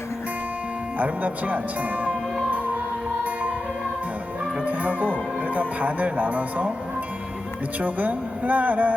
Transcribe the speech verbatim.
아름답지가 않잖아요. 그렇게 하고 일단 반을 나눠서 이쪽은 라라